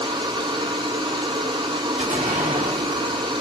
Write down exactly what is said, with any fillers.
(no speech)